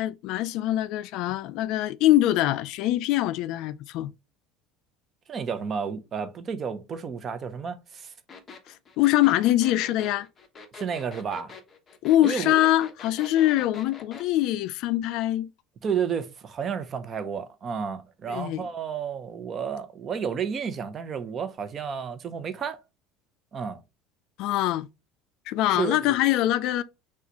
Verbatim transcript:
蛮喜欢那个啥，那个印度的悬疑片，我觉得还不错。是那叫什么？呃，不对，叫不是乌纱，叫什么？《误杀瞒天记》是的呀，是那个是吧？《误因为我杀》好像是我们国内翻拍。对对对，好像是翻拍过啊、嗯然对，后我我有这印象，但是我好像最后没看。嗯，啊，是吧？那个是还有那个。